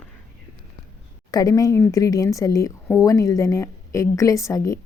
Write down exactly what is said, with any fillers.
ಕಡಿಮೆ ಇಂಗ್ರೀಡಿಯೆಂಟ್ಸಲ್ಲಿ ಓವನ್ ಇಲ್ಲದೇ ಎಗ್ಲೆಸ್ ಆಗಿ